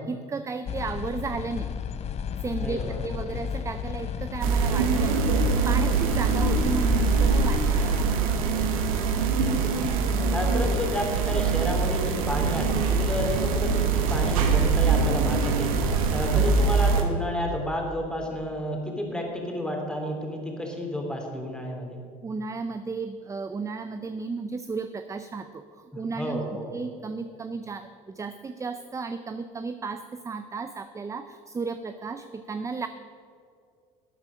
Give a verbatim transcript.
इतकं काही ते आवड झालं नाही. सेंद्रिय खते वगैरे असं टाकायला इतकं काय आम्हाला वाटलं नाही. पाण्याची जागा होती म्हणून इतकं वाटलं. परंतु ज्या प्रकारे शहरामध्ये पाणी आहे तर पाण्याची टंचाई आपल्याला भासते. तरी तुम्हाला असं उन्हाळ्यात बाग जोपासणं किती प्रॅक्टिकली वाटतं आणि तुम्ही ती कशी जोपासली उन्हाळ्यामध्ये? उन्हाळ्यामध्ये अ, उन्हाळ्यामध्ये मेन म्हणजे सूर्यप्रकाश राहतो. हो, उन्हाळ्यामध्ये हो. कमीत कमी जा जास्तीत जास्त आणि कमीत कमी पाच ते सहा तास आपल्याला सूर्यप्रकाश पिकांना ला